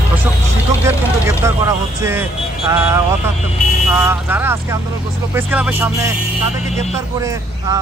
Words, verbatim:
শিক্ষকদের কিন্তু গ্রেপ্তার করা হচ্ছে, অর্থাৎ যারা আজকে আন্দোলন করছিল প্রেস ক্লাবের সামনে তাদেরকে গ্রেপ্তার করে